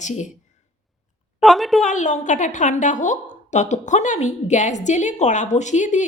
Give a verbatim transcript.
tomato আর লঙ্কাটা ঠান্ডা হোক, ততক্ষণ আমি গ্যাস জ্বেলে কড়া বসিয়ে দিয়ে